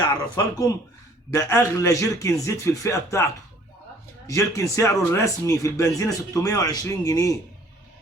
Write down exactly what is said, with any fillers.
اعرفها لكم، ده اغلى جيركن زيت في الفئه بتاعته. جيركن سعره الرسمي في البنزينه ستمية وعشرين جنيه.